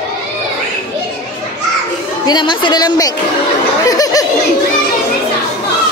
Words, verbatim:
Dia nak masuk dalam beg.